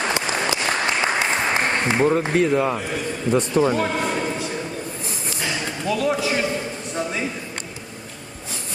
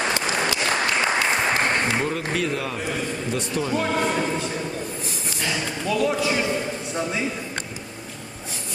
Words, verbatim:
В боротьбі, да, достойно. Молодші за них.